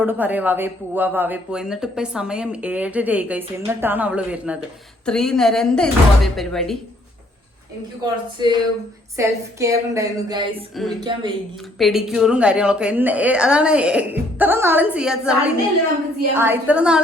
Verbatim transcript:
ോട് പറയാ വാവേ പോവാ വാവേ പോവാ. എന്നിട്ട് ഇപ്പൊ സമയം ഏഴരയായി ഗൈസ്. എന്നിട്ടാണ് അവള് വരുന്നത്. ഇത്രയും നേരം എന്തായിരുന്നു വാവേ പരിപാടി? എനിക്ക് കുറച്ച് സെൽഫ് കെയർ ഉണ്ടായിരുന്നു ഗൈസ്. കുളിക്കാൻ വൈകി. പെഡിക്യൂറും കാര്യങ്ങളൊക്കെ. അതാണ് ഇത്ര നാളും ചെയ്യാത്തത്. ഇത്ര നാളും